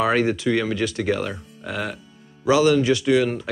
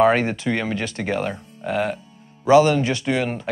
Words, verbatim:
marry the two images together. Uh, rather than just doing a